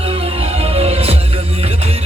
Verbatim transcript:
(no speech)